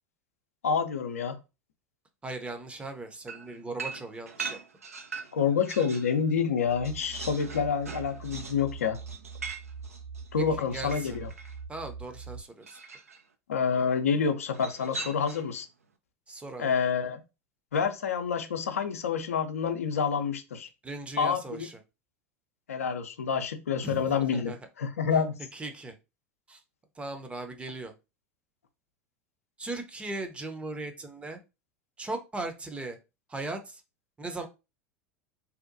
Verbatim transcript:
A diyorum ya. Hayır yanlış abi. Senin değil Gorbaçov yanlış yaptı. Gorbaçov'du emin değilim ya. Hiç Sovyetlerle al alakalı bilgim yok ya. Dur Peki, bakalım gelsin. Sana geliyor. Tamam doğru sen soruyorsun. Ee, geliyor bu sefer sana soru, hazır mısın? Sor abi. Ee, Versay Anlaşması hangi savaşın ardından imzalanmıştır? Birinci Dünya A, Savaşı. Helal olsun. Daha şık bile söylemeden bildin. iki iki. Tamamdır abi geliyor. Türkiye Cumhuriyeti'nde çok partili hayat ne zaman